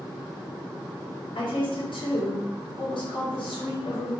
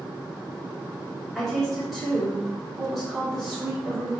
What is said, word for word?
I tasted too what was called the sweet of